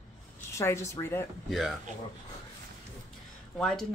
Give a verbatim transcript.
Should I just read it? Yeah. Why didn't